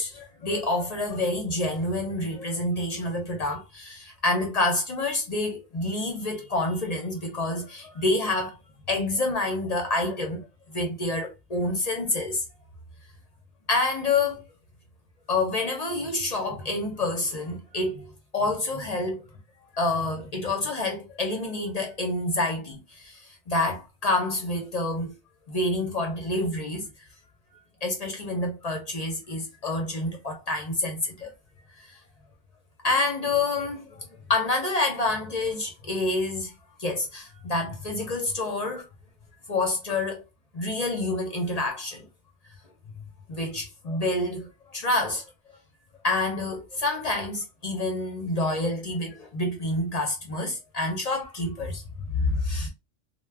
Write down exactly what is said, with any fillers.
They offer a very genuine representation of the product, and the customers they leave with confidence because they have examined the item with their own senses. And uh, uh, whenever you shop in person, it also help uh, it also help eliminate the anxiety that comes with um, waiting for deliveries, especially when the purchase is urgent or time sensitive. And um, another advantage is, yes, that physical store foster real human interaction, which build trust and uh, sometimes even loyalty with, between customers and shopkeepers.